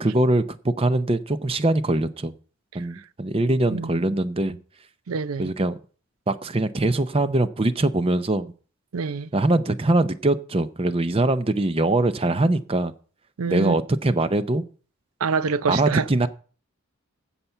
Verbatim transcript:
그거를 극복하는데 조금 시간이 걸렸죠. 한, 한 일, 이 년 음, 걸렸는데, 그래서 네네. 그냥 막 그냥 계속 사람들이랑 부딪혀 보면서 네. 하나, 느- 하나 느꼈죠. 그래도 이 사람들이 영어를 잘 하니까 내가 음, 어떻게 말해도 알아들을 것이다. 알아듣긴